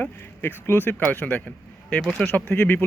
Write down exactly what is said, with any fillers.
exclusive collection দেখেন, এই বছর সব থেকে বিপুল